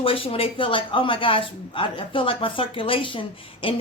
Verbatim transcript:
situation where they feel like, oh my gosh, I, I feel like my circulation in